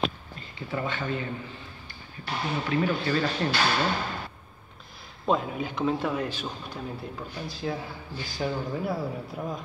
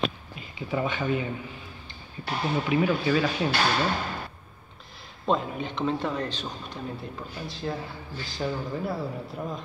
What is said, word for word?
que trabaja bien. Esto es lo primero que ve la gente, ¿no? Bueno, y les comentaba eso, justamente la importancia de ser ordenado en el trabajo.